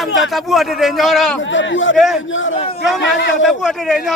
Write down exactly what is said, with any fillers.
Mtatabu ada de nyoro. Eh, kama mtatabu ada de nyoro.